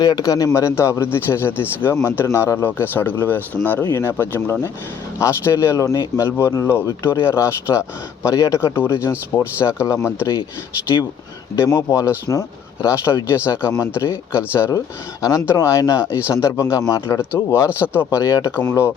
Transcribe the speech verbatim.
పర్యాటకాన్ని మరింత అభివృద్ధి చేసే దిశగా మంత్రి నారా లోకేష్ అడుగులు వేస్తున్నారు. ఈ నేపథ్యంలోనే ఆస్ట్రేలియాలోని మెల్బోర్న్లో విక్టోరియా రాష్ట్ర పర్యాటక టూరిజం స్పోర్ట్స్ శాఖల మంత్రి స్టీవ్ డెమోపాలస్ను రాష్ట్ర విద్యాశాఖ మంత్రి కలిశారు. అనంతరం ఆయన ఈ సందర్భంగా మాట్లాడుతూ వారసత్వ పర్యాటకంలో